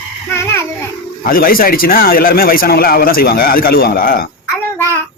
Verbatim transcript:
அது வயசாயிடுச்சுன்னா எல்லாருமே வயசானவங்களா அவ தான் செய்வாங்க. அது கழுவுவாங்களா?